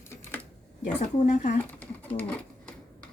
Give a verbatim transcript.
เดี๋ยวสักครู่นะคะสักครู่